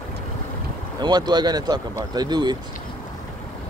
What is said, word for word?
And what do I gonna talk about? I do it.